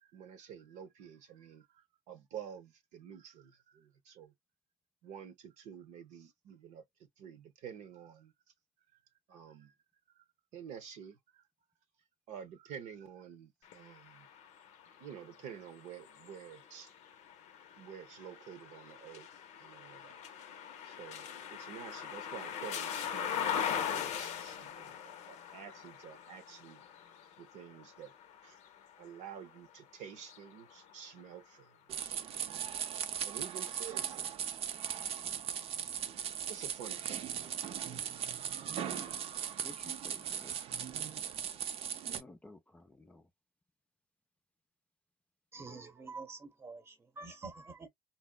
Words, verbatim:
when I say low pH, I mean above the neutral level. Like so, one to two, maybe even up to three, depending on um, and that's it. Uh, depending on um, you know, depending on where where it's where it's located on the earth. Uh, so it's an acid. That's why I feel acids are actually the things that allow you to taste things, smell things, and even feel things. It's a funny thing. What you think, man? You know, Dope probably know. He was reading some poetry.